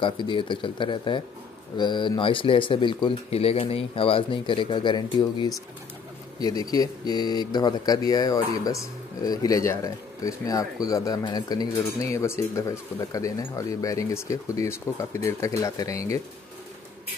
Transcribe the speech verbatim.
काफ़ी देर तक चलता रहता है। नॉइसलेस है, बिल्कुल हिलेगा नहीं, आवाज़ नहीं करेगा, गारंटी होगी इसकी। ये देखिए, ये एक दफ़ा धक्का दिया है और ये बस हिले जा रहा है, तो इसमें आपको ज़्यादा मेहनत करने की ज़रूरत नहीं है, बस एक दफ़ा इसको धक्का देना है और ये बैरिंग इसके खुद ही इसको काफ़ी देर तक हिलाते रहेंगे।